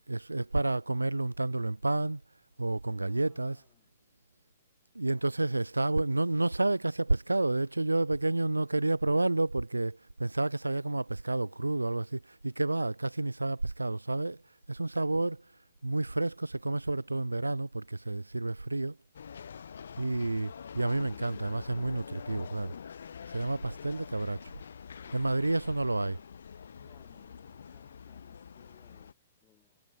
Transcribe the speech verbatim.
Es, es para comerlo untándolo en pan o con galletas. Ah, Y entonces está, bu- no, no sabe casi a pescado. De hecho, yo de pequeño no quería probarlo porque pensaba que sabía como a pescado crudo o algo así. Y que va, casi ni sabe a pescado. Sabe, es un sabor muy fresco, se come sobre todo en verano porque se sirve frío. Y, y a mí me encanta, además es muy nutritivo, claro. Se llama pastel de cabracho. En Madrid eso no lo hay. no, no, no, no me han, no me han ofrecido